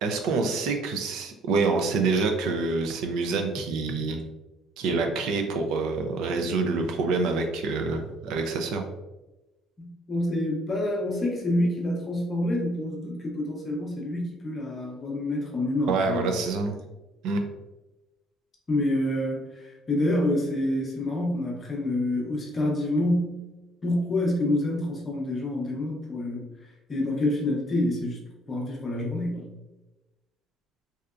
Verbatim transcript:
Est-ce qu'on sait que c'est... Oui, on sait déjà que c'est Musan qui... qui est la clé pour euh, résoudre le problème avec, euh, avec sa sœur. On sait pas, on sait que c'est lui qui l'a transformée, donc on se doute que potentiellement c'est lui qui peut la remettre en humain, Ouais, quoi. voilà, c'est ça. Hmm. Mais, euh, mais d'ailleurs, euh, c'est c'est marrant qu'on apprenne euh, aussi tardivement pourquoi est-ce que Muzan transforme des gens en démons pour, euh, et dans quelle finalité, et c'est juste pour pouvoir vivre la journée, quoi.